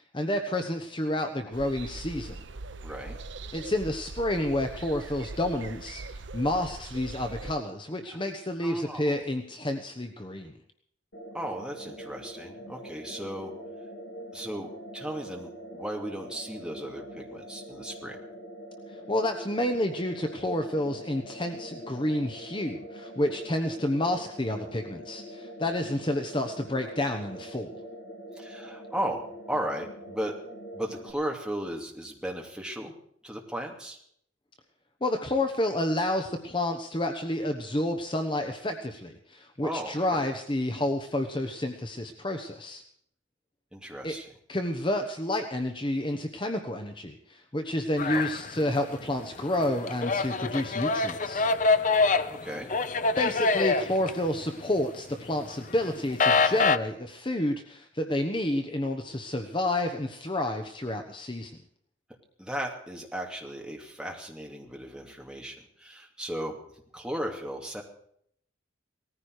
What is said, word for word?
and they're present throughout the growing season. Right. It's in the spring where chlorophyll's dominance masks these other colours, which makes the leaves appear intensely green. Oh, that's interesting. Okay, so so tell me then why we don't see those other pigments in the spring. Well, that's mainly due to chlorophyll's intense green hue, which tends to mask the other pigments. That is until it starts to break down in the fall. Oh, all right. But but the chlorophyll is is beneficial to the plants? Well, the chlorophyll allows the plants to actually absorb sunlight effectively, which Oh, drives the whole photosynthesis process. interesting. It converts light energy into chemical energy, which is then used to help the plants grow and to produce nutrients. Okay. Basically, chlorophyll supports the plant's ability to generate the food that they need in order to survive and thrive throughout the season. That is actually a fascinating bit of information. So chlorophyll